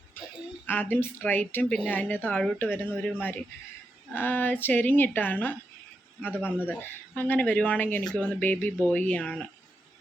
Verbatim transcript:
ആദ്യം സ്ട്രൈറ്റും പിന്നെ അതിന് താഴോട്ട് വരുന്ന ഒരു മാതിരി ചെരിഞ്ഞിട്ടാണ് അത് വന്നത്. അങ്ങനെ വരുവാണെങ്കിൽ എനിക്ക് തോന്നുന്നു ബേബി ബോയ് ആണ്.